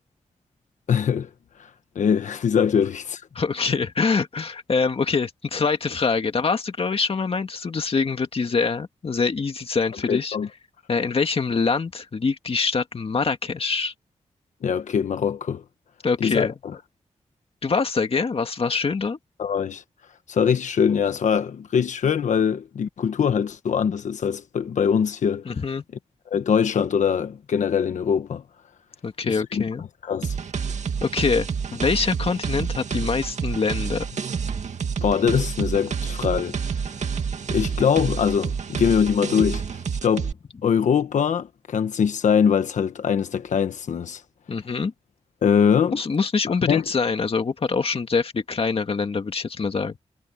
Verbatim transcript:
Nee, die sagt ja nichts. Okay. Ähm, okay, eine zweite Frage. Da warst du, glaube ich, schon mal, meintest du, deswegen wird die sehr, sehr easy sein für Okay, dich. komm. Äh, in welchem Land liegt die Stadt Marrakesch? Ja, okay, Marokko. Die Okay. sagt, Du warst da, gell? Was war's schön da? da war ich. Es war richtig schön, ja. Es war richtig schön, weil die Kultur halt so anders ist als bei bei uns hier Mhm. in äh, Deutschland oder generell in Europa. Okay, Deswegen okay. war es krass. Okay. Welcher Kontinent hat die meisten Länder? Boah, das ist eine sehr gute Frage. Ich glaube, also gehen wir die mal durch. Ich glaube, Europa kann es nicht sein, weil es halt eines der kleinsten ist. Mhm. Äh, Muss, muss nicht unbedingt sein. Also Europa hat auch schon sehr viele kleinere Länder, würde ich jetzt mal sagen.